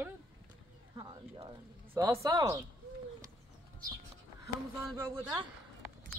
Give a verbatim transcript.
Sağ ol. Hamzan baba da.